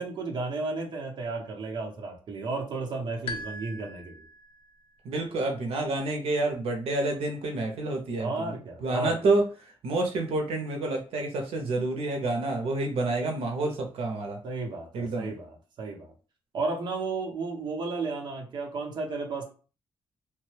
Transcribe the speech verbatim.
कुछ गाने वाने तै- तैयार कर लेगा उस रात के लिए और थोड़ा सा महफिल रंगीन करने के लिए। बिल्कुल, अब बिना गाने के यार बर्थडे वाले दिन कोई महफिल होती है? तो और क्या गाना और तो क्या मोस्ट इम्पोर्टेंट मेरे को लगता है कि सबसे जरूरी है गाना, वो ही बनाएगा माहौल सबका हमारा सही बात है, एकदम। सही बात, सही बात। और अपना वो वो वो वाला ले आना, क्या कौन सा है तेरे पास?